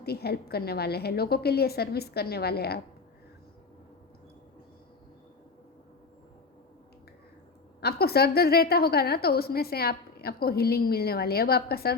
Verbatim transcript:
ही help करने वाले हैं, लोगों के लिए सर्विस करने वाले हैं आप। आपको सर दर्द रहता होगा ना, तो उसमें से आप आपको हीलिंग मिलने वाली है। अब आपका सर